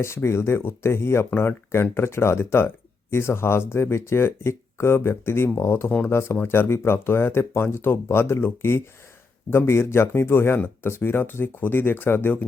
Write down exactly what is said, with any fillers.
ਛਬੀਲ ਦੇ ਉੱਤੇ ਹੀ ਆਪਣਾ ਕੈਂਟਰ ਚੜ੍ਹਾ ਦਿੱਤਾ। ਇਸ ਹਾਦਸੇ ਵਿੱਚ ਇੱਕ ਵਿਅਕਤੀ ਦੀ ਮੌਤ ਹੋਣ ਦਾ ਸਮਾਚਾਰ ਵੀ ਪ੍ਰਾਪਤ ਹੋਇਆ ਅਤੇ ਪੰਜ ਤੋਂ ਵੱਧ ਲੋਕੀ ਗੰਭੀਰ ਜ਼ਖਮੀ ਵੀ ਹੋਏ ਹਨ। ਤਸਵੀਰਾਂ ਤੁਸੀਂ ਖੁਦ ਹੀ ਦੇਖ ਸਕਦੇ ਹੋ।